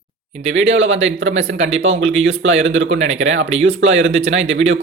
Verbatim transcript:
இந்த வீடியோவில் வந்த இன்ஃபர்மேஷன் கண்டிப்பாக உங்களுக்கு யூஸ்ஃபுல்லாக இருந்திருக்கும்னு நினைக்கிறேன். அப்படி யூஸ்ஃபுல்லாக இருந்துச்சுன்னா இந்த வீடியோ